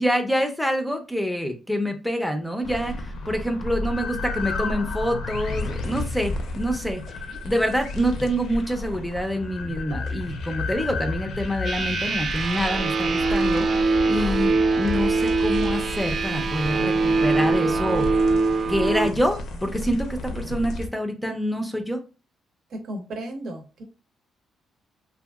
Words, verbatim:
Ya ya es algo que que me pega, ¿no? Ya, por ejemplo, no me gusta que me tomen fotos, no sé no sé. De verdad, no tengo mucha seguridad en mí misma. Y como te digo, también el tema de la mente en la que nada me está gustando, y no sé cómo hacer para poder recuperar eso que era yo, porque siento que esta persona que está ahorita no soy yo. Te comprendo.